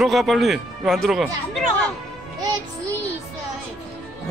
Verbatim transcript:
들어가 빨리. 왜 안 들어가? 안 들어가. 내 주인이 있어요.